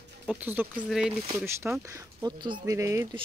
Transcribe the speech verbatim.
otuz dokuz liraya elli kuruştan otuz liraya düşmüş.